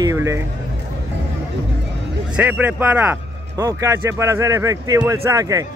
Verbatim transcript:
Se prepara Ocache para hacer efectivo el saque.